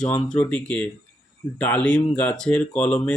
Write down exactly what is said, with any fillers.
যন্ত্রটিকে ডালিম গাছের কলমে